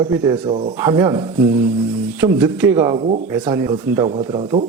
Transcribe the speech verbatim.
합의돼서 하면 음, 좀 늦게 가고 예산이 더 든다고 하더라도